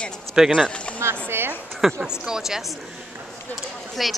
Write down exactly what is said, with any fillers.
It's big, isn't it? Massive. It's gorgeous. Played